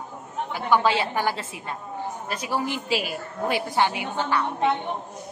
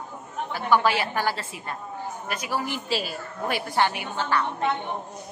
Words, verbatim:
Nagpabaya talaga sila. Kasi kung hindi, buhay pa sana yung mga tao na yun.